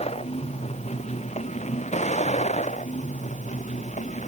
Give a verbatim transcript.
(no speech)